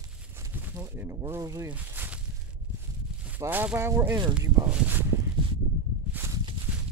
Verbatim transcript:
What in the world is this? A five hour energy bottle.